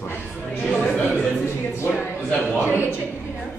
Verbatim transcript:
Is that water?